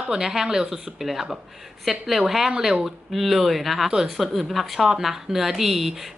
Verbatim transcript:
ตัวนี้แห้งเร็วสุดๆไปเลยอะแบบเซ็ตเร็วแห้งเร็วเลยนะคะส่วนส่วนอื่นพี่พักชอบนะเนื้อดี